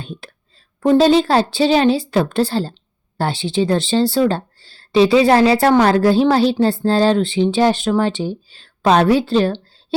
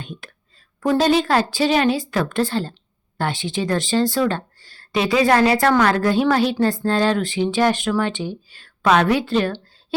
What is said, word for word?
आहेत. पुंडलिक आश्चर्याने स्तब्ध झाला. काशीचे दर्शन सोडा, तेथे जाण्याचा मार्गही माहीत नसणाऱ्या ऋषींच्या आश्रमाचे पावित्र्य